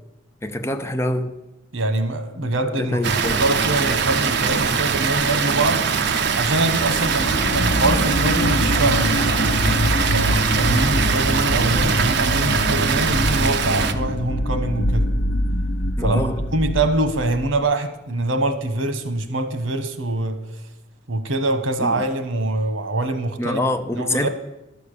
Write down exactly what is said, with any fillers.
هي كانت لقطة حلوة أوي. يعني م- بجد ده انه فايت ده. يقدروا كده يخلوا الفريقين كده كانهم قابلوا بعض. عشان انا كده اصلا الحوار في النادي مش فاهم يعني مين سبايدر مان الاولاني ومين سبايدر مان ومين اللي هو بتاع اخر واحد هوم كامينج وكده. ما فلما اه جم يتقابلوا فهمونا بقى حته ان ده مالتي فيرس ومش مالتي فيرس و... وكده وكذا عالم و... وعوالم ما مختلفه اه ومن والجو ساعتها ده.